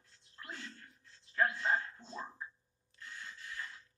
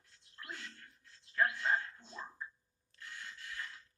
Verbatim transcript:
Please, get back to work.